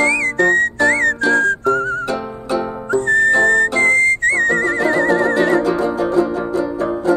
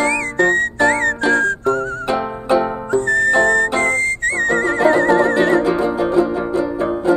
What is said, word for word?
(no speech)